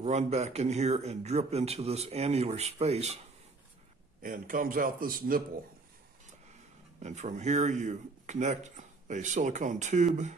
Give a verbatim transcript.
run back in here and drip into this annular space, and comes out this nipple. And from here you connect a silicone tube